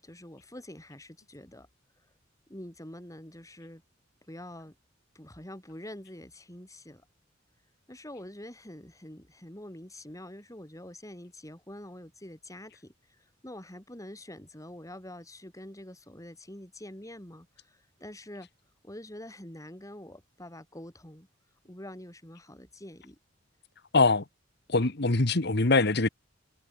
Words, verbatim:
就是我父亲还是觉得，你怎么能就是不要不好像不认自己的亲戚了。但是我就觉得很很很莫名其妙，就是我觉得我现在已经结婚了，我有自己的家庭，那我还不能选择我要不要去跟这个所谓的亲戚见面吗？但是我就觉得很难跟我爸爸沟通，我不知道你有什么好的建议。哦，我我明我明白你的这个